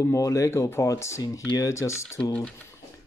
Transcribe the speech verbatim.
more Lego parts in here just to